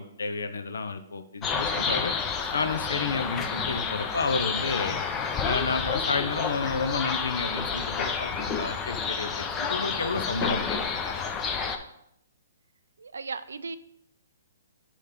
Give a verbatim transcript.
தேவையான இதெல்லாம் அவருக்கு ஒப்பி சொல்லிட்டு, நானும் சரிங்க அப்படின்னு சொல்லிட்டு இருக்கிறப்ப, அவர் வந்து நான் சாயந்தரம் ரொம்ப நன்றிங்க அப்படின்னு சொல்லிட்டு